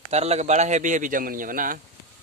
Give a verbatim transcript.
तार लगे बड़ा हेवी हेवी जमुनिया बना।